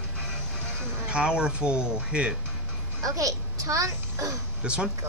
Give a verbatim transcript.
Powerful hit. Okay, taunt. Ugh. This one? Go.